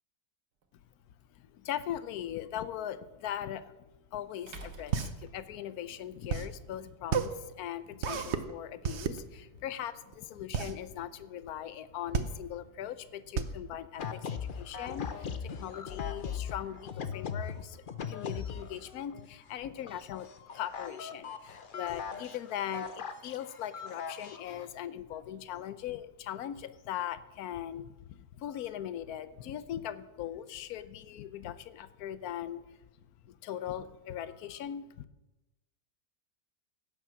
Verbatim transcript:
Definitely, that would that always a risk. Every innovation carries both promise and potential for abuse. Perhaps the solution is not to rely on a single approach, but to combine ethics education, technology, strong legal frameworks, community engagement, and international cooperation. But even then, it feels like corruption is an evolving challenge challenge that can fully eliminated. Do you think our goal should be reduction after than total eradication?